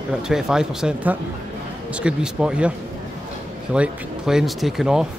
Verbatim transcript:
about twenty-five percent tip. It's a good wee spot here. If you like planes taking off,